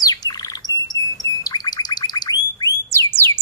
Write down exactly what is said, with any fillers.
(no speech)